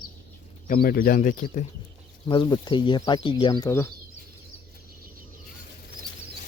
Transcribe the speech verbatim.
ગમે એટલું ધ્યાન રાખીએ તો મજબૂત થઈ ગયા, પાકી ગયા આમ તો